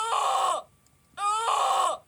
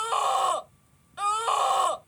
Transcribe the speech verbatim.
(no speech)